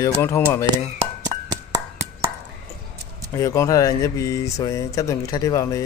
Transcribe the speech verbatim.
Nhiều con thông mà mình nhiều con thay là nhớ bị rồi chắc tuần bị thay đi vào mình